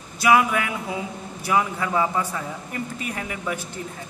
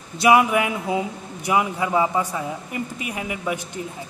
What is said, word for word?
John रैन home, John घर वापस आया, empty handed but still happy.